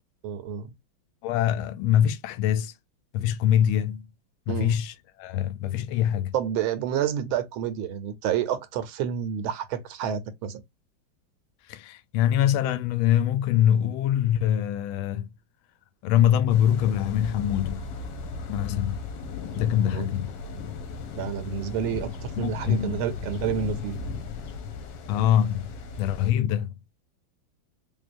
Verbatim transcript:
اه اه. هو مفيش احداث، مفيش كوميديا، مم. مفيش آه، مفيش اي حاجه. طب بمناسبة بقى الكوميديا، يعني انت ايه اكتر فيلم ضحكك في حياتك مثلا؟ يعني مثلا ممكن نقول آه، رمضان مبروك ابو العالمين حموده مثلا، ده كان ضحكني. لا انا بالنسبة لي اكتر فيلم ضحكني كان ممكن. غبي كان غبي منه فيه. اه، ده رهيب ده.